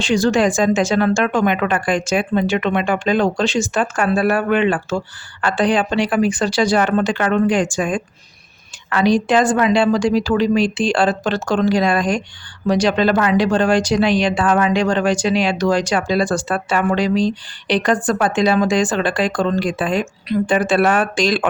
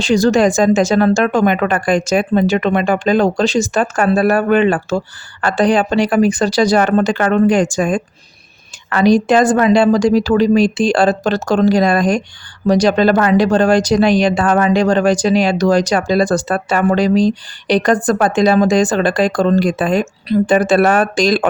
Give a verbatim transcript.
शिजू द्यायचा आणि त्याच्यानंतर टोमॅटो टाकायचे आहेत, म्हणजे टोमॅटो आपले लवकर शिजतात, कांद्याला वेळ लागतो. आता हे आपण एका मिक्सरच्या जारमध्ये काढून घ्यायचे आहेत आणि त्याच भांड्यामध्ये मी थोडी मेथी अरत परत करून घेणार आहे. म्हणजे आपल्याला भांडे भरवायचे नाही आहेत, दहा भांडे भरवायचे नाही आहेत, धुवायचे आपल्यालाच असतात. त्यामुळे मी एकाच पातेल्यामध्ये सगळं काही करून घेत आहे. तर त्याला तेल